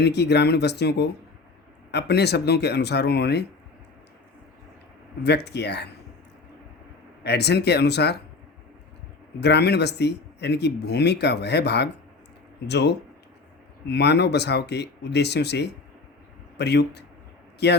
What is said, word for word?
इनकी ग्रामीण बस्तियों को अपने शब्दों के अनुसार उन्होंने व्यक्त किया है। एडिसन के अनुसार ग्रामीण बस्ती यानी कि भूमि का वह भाग जो मानव बसाव के उद्देश्यों से प्रयुक्त किया